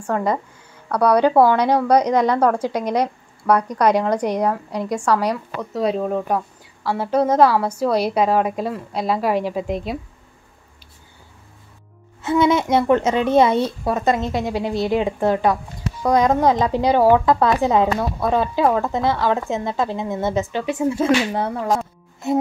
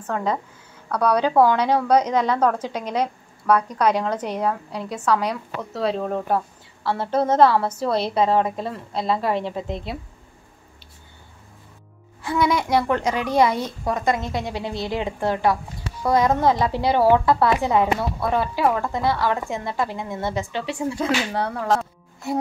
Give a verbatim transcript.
ഉണ്ട്. അപ്പോൾ അവർ പോണതിന് മുമ്പ് ഇതെല്ലാം തുടച്ചിട്ടെങ്കിൽ ബാക്കി കാര്യങ്ങൾ ചെയ്യാൻ എനിക്ക് സമയം ഒത്തു വരുള്ളൂ കേട്ടോ. എന്നിട്ട് ഒന്ന് താമസിച്ച് പോയി പെര തുടക്കലും എല്ലാം കഴിഞ്ഞപ്പോഴത്തേക്കും. അങ്ങനെ ഞാൻ റെഡിയായി പുറത്തിറങ്ങി കഴിഞ്ഞാൽ പിന്നെ വീഡിയോ എടുത്തത് കേട്ടോ. അപ്പോൾ വേറൊന്നുമല്ല, പിന്നെ ഒരു ഓട്ടപ്പാച്ചിലായിരുന്നു. ഒരൊറ്റ ഓട്ടത്തിന് അവിടെ ചെന്നിട്ടാണ് പിന്നെ നിന്ന് ബസ് സ്റ്റോപ്പിൽ ചെന്നിട്ട് നിന്നതെന്നുള്ള